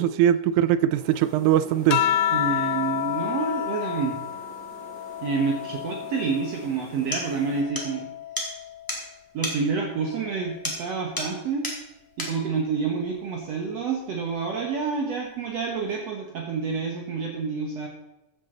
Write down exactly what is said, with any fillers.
¿Así en tu carrera que te esté chocando bastante? Mm, no, bueno, eh, me chocó hasta el inicio como aprender a programar en sí. Como los primeros cursos me costaba bastante y como que no entendía muy bien cómo hacerlos, pero ahora ya, ya como ya logré pues, aprender eso, como ya aprendí a usar